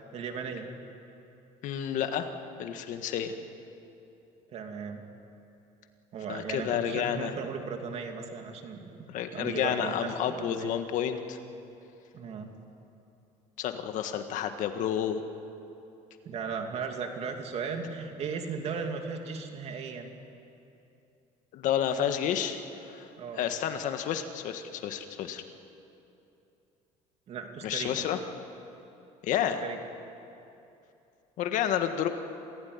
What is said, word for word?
اليابانية. مم، لا الفرنسية. تمام. فكذا رجعنا ممكن نقول البريطانية مثلا عشان رجعنا I'm up with one point. آه. شكلك تصل التحدي يا برو. لا لا هرزك دلوقتي سؤال، ايه اسم الدولة اللي ما فيهاش جيش نهائيا؟ الدولة ما فيهاش جيش؟ اه آه، استنى استنى سويسرا سويسرا سويسرا سويسرا لا مش كوستاريكا. سويسرا؟ يا كوستاريكا. ورجعنا للدرو